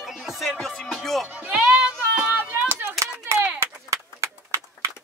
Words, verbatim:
como un serbio sin mi yo.